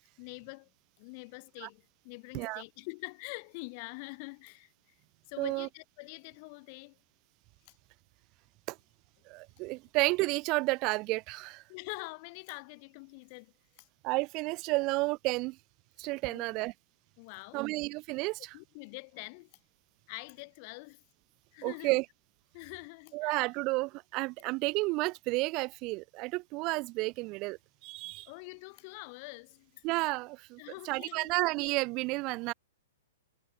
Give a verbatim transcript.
neighbor neighbor state, neighboring Yeah. state. Yeah. So what you So did? What you did whole day? trying to reach out the target. How many target you completed? I finished till now ten. Still ten are there. How Wow, many you finished? you did ten. I did twelve. Okay. I had to do. I'm, I'm taking much break. I feel I took two hours break in middle. Oh, you took two hours. Yeah, f- f- starting one hour and yeah, middle one hour.